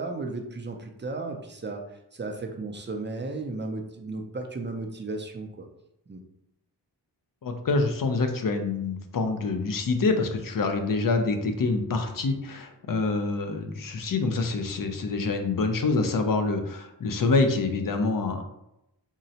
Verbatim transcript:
me lever de plus en plus tard et puis ça ça affecte mon sommeil, ma moti donc pas que ma motivation, quoi. Mmh. En tout cas, je sens déjà que tu as une forme de lucidité parce que tu arrives déjà à détecter une partie, heu, du souci, donc ça c'est c'est c'est déjà une bonne chose, à savoir le le sommeil qui est évidemment